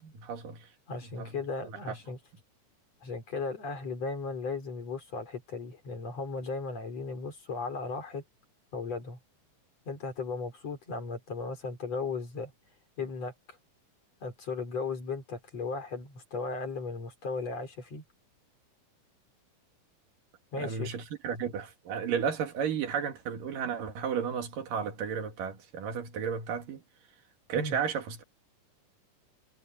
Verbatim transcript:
حصل. عشان حصل كده عندك حق. عشان عشان كده الأهل دايما لازم يبصوا على الحتة دي، لأن هم دايما عايزين يبصوا على راحة أولادهم. أنت هتبقى مبسوط لما تبقى مثلا تجوز ابنك، سوري، تجوز بنتك لواحد مستواه أقل من المستوى اللي عايشة فيه؟ ماشي. مش الفكرة كده يعني، للأسف أي حاجة أنت بتقولها أنا بحاول إن أنا أسقطها على التجربة بتاعتي. يعني مثلا في التجربة بتاعتي ما كانتش مم. عايشة في وسط